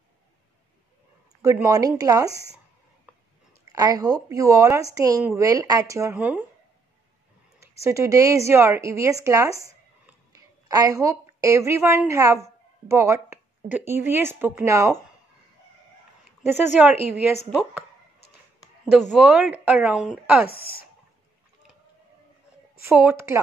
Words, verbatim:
Good morning, class. I hope you all are staying well at your home. So today is your E V S class. I hope everyone have bought the E V S book now. This is your E V S book, The World Around Us, fourth class.